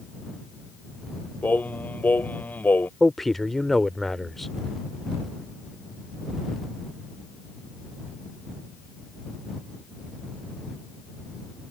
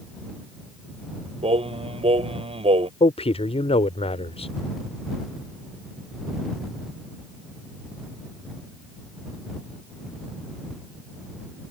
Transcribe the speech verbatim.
Boom, boom, boom. Oh, Peter, you know it matters.